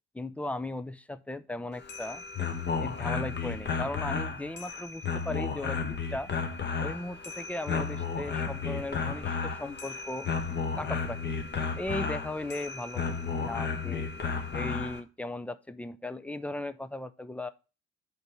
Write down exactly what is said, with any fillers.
কিন্তু আমি ওদের সাথে তেমন একটা Namo এই ঝামেলায় Ami পড়িনি। কারণ Baba, আমি যেই মাত্র বুঝতে পারি Namo যে ওরা Ami কিপটা, Baba, ওই মুহূর্ত থেকে আমি ওদের Namo সাথে সব Ami ধরনের ঘনিষ্ঠ Baba, সম্পর্ক Namo কাট অফ রাখি। Ami এই Baba, দেখা হইলে ভালো আছিস Namo না Ami আছিস, Baba, এই কেমন যাচ্ছে দিনকাল, এই ধরনের কথাবার্তাগুলা